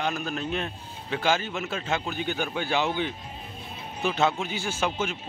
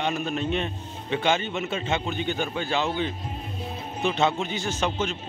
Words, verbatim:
आनंद नहीं है। भिखारी बनकर ठाकुर जी के दर पर जाओगे तो ठाकुर जी से सब कुछ